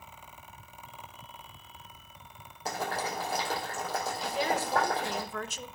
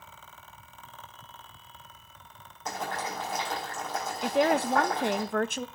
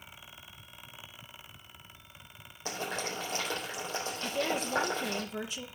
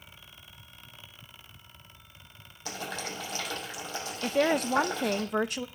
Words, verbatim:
If there is one thing virtual